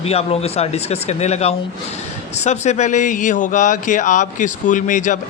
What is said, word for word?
भी आप लोगों के साथ डिस्कस करने लगा हूँ। सबसे पहले ये होगा कि आपके स्कूल में जब